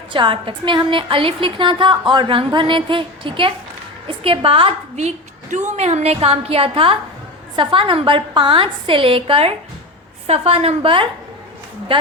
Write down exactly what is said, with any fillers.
चार तक। इसमें हमने अलिफ लिखना था और रंग भरने थे, ठीक है। इसके बाद वीक टू में हमने काम किया था सफ़ा नंबर पाँच से लेकर सफ़ा नंबर दस